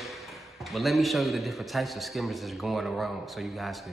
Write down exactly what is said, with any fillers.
But let me show you the different types of skimmers that's going around so you guys can